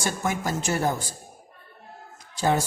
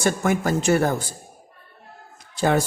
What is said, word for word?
એકસઠ પોઈન્ટ પંચોતેર આવશે ચારસો